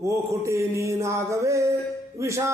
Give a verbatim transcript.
ओखुटे नी नागवे विषा